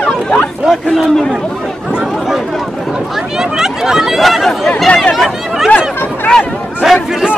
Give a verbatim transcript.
Bırakın annemi. Hadi bırakın annemi. Sen Filiz.